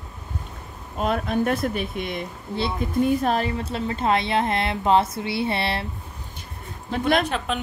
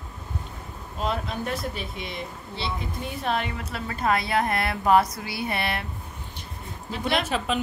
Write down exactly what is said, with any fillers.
और अंदर से देखिए ये कितनी सारी मतलब मिठाइयाँ हैं, बांसुरी है, मतलब छप्पन